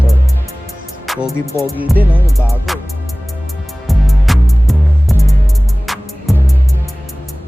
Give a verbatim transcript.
Pogi-pogi din, no? Yung bago.